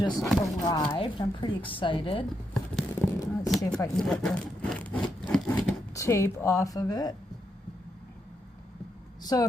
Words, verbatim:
just arrived. I'm pretty excited. Let's see if I can get the tape off of it. So